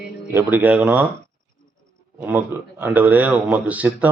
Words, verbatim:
எப்படி கேட்கணும்? உமக்கு ஆண்டவரே உமக்கு சித்தம்